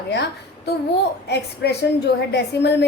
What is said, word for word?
गया तो वो एक्सप्रेशन जो है डेसिमल में